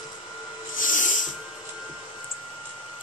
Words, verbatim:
(no speech)